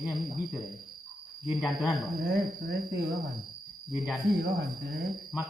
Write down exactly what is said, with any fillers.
เนี่ยมีตัวไหนยืนยันตัวนั้นหรอตัวไหนตัวไหนซื้อว่าหันยืนยันที่ว่าหันตัวไหนมัก